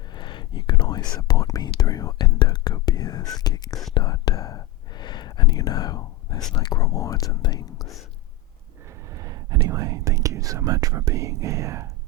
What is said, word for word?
You can always support me through Endocopia's Kickstarter, and you know, there's like rewards and things. Anyway, thank you so much for being here.